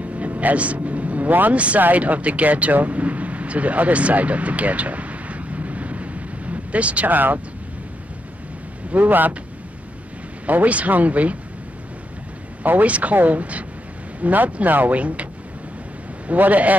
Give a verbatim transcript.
as one side of the ghetto to the other side of the ghetto. This child grew up always hungry, always cold, not knowing what a